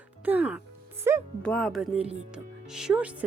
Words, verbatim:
Так, це бабине літо. Що ж це